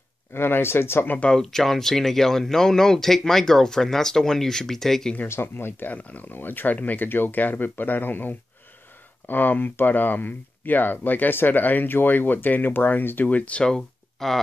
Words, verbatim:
And then I said something about John Cena yelling, no, no, take my girlfriend. That's the one you should be taking, or something like that. I don't know. I tried to make a joke out of it, but I don't know. Um, but, um, yeah, like I said, I enjoy what Daniel Bryan's doing, so